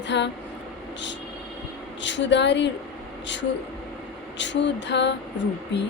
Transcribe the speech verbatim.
था क्षुधारी क्षु क्षुधा रूपी